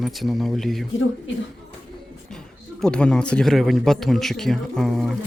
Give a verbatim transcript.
на ціну на олію. Іду, іду. По дванадцять гривень батончики.